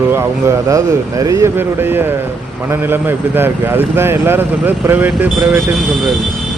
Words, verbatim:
So அவங்க அதாவது நிறைய பேருடைய மனநிலைமை இப்படி தான் இருக்குது. அதுக்கு தான் எல்லாரும் சொல்கிறது ப்ரைவேட்டு ப்ரைவேட்டுன்னு சொல்கிறது.